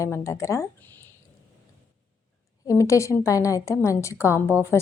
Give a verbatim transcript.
మన దగ్గర. ఇమిటేషన్ పైన అయితే మంచి కాంబో ఆఫర్స్